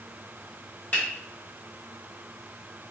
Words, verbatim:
(no speech)